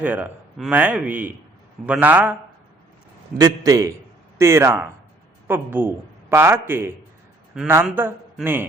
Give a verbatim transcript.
ਫਿਰ ਮੈਂ ਵੀ ਬਣਾ ਦਿੱਤੇ ਤੇਰਾਂ ਭੱਬੂ ਪਾ ਕੇ ਨੰਦ ਨੇ